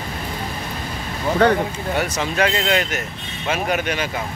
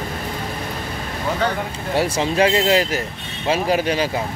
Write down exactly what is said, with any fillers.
कल समझा के गए थे, बंद कर देना काम।